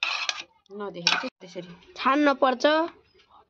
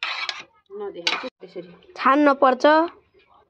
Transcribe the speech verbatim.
नदेखे त्यसरी छान्न पर्छ